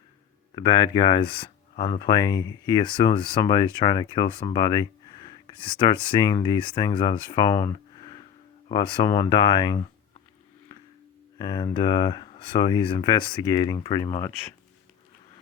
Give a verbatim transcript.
the bad guys on the plane. He assumes somebody's trying to kill somebody because he starts seeing these things on his phone about someone dying. And uh, so he's investigating pretty much.